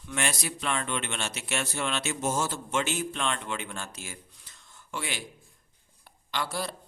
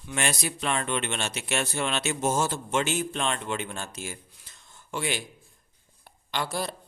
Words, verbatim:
Massive plant body बनाती है। कैप्सिका बनाती है बहुत बड़ी प्लांट बॉडी बनाती है। ओके, अगर